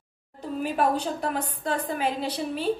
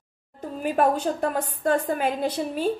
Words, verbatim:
तुम्ही पाहू शकता मस्त असं मॅरिनेशन मी